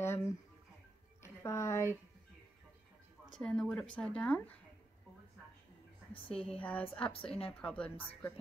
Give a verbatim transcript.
Um, if I turn the wood upside down, you see he has absolutely no problems gripping